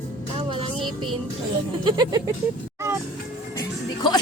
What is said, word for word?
Ah, walang ngipin. Hindi ko